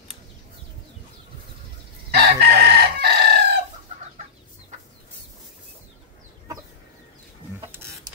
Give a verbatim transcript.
(no speech)